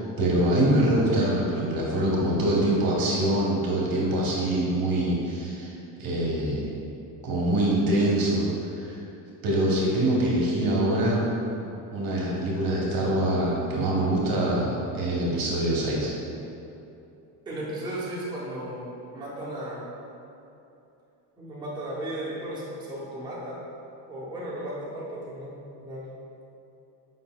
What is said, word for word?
pero a mí me re gustaron las películas, fueron como todo el tiempo acción, todo el tiempo así, muy, eh, como muy intenso. Pero si tengo que elegir ahora, una de las películas de Star Wars que más me gusta es el episodio seis. El episodio seis cuando matan a, cuando matan a Vader y bueno, se, se automata. O bueno, lo mata Palpatine, ¿no? Al final.